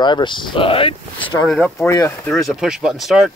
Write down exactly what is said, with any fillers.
Driver side, start it up for you. There is a push button start.